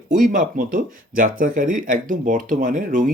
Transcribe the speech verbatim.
ওই মাপ মতো যাত্রাকারীর একদম বর্তমানের রঙিন